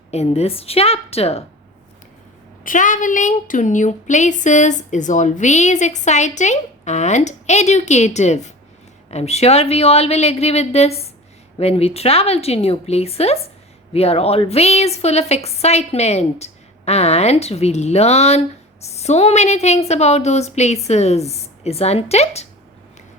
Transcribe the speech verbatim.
in this chapter. Traveling to new places is always exciting and educative. I'm sure we all will agree with this. When we travel to new places, we are always full of excitement and we learn so many things about those places, isn't it?